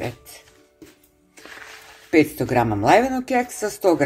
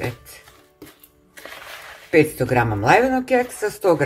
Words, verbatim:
petsto grama mlevenog keksa, sto grama